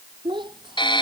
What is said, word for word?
mitt